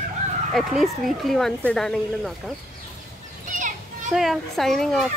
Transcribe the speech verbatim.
At least weekly once ഇടാനെങ്കിലും നോക്കാം. So yeah, signing off.